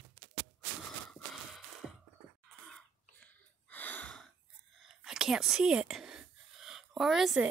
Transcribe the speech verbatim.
I can't see it. Where is it?